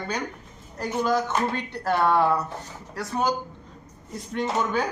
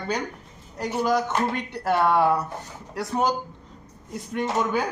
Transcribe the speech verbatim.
থাকবেন। এগুলা খুবই স্মুথ স্প্রিং করবে।